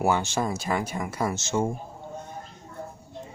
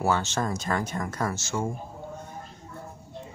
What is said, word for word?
晚上常常看书